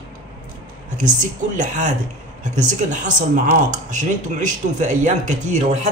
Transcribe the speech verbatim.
هتنسيك كل حاجه، هتنسيك اللي حصل معاك عشان انتم عشتم في ايام كتيره ولحد